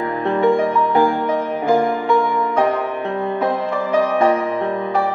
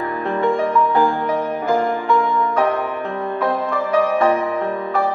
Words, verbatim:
(no speech)